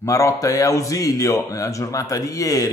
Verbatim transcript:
Marotta e Ausilio nella giornata di ieri.